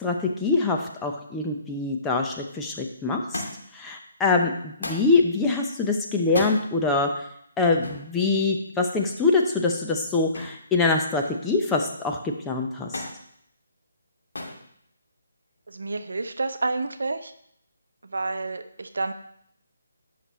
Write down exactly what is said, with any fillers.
strategiehaft auch irgendwie da Schritt für Schritt machst. Ähm, wie wie hast du das gelernt oder, äh, wie was denkst du dazu, dass du das so in einer Strategie fast auch geplant hast? Also mir hilft das eigentlich, weil ich dann